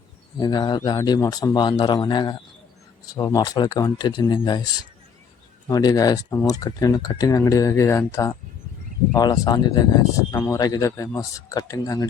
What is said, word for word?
ಈಗ ಗಾಡಿ ಮಾಡ್ಸಂಬ ಅಂದಾರ ಮನ್ಯಾಗ. So ಮಾಡ್ಸೋಳಕ್ಕೆ ಹೊಂಟಿದ್ದೀನಿ guys. ನೋಡಿ ಗಾಯ್ಸ್, ನಮ್ಮೂರು ಕಟ್ಟಿಂಗ್ ಕಟ್ಟಿಂಗ್ ಅಂಗಡಿ ಹೇಗಿದೆ ಅಂತ ಭಾಳ ಸಾಂದಿದೆ ಗಾಯ್ಸ್. ನಮ್ಮೂರಾಗಿದೆ ಫೇಮಸ್ ಕಟ್ಟಿಂಗ್ ಅಂಗಡಿ.